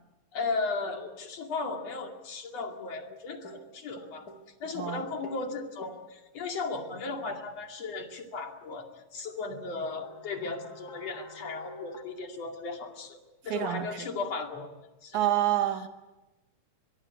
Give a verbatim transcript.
呃，说实话，我没有吃到过哎，我觉得可能是有吧，但是我不知道够哦，不够正宗。因为像我朋友的话，他们是去法国吃过那个对比较正宗的越南菜，然后给我推荐说特别好吃，但非是我还没有去常好吃。过法国。是的。哦，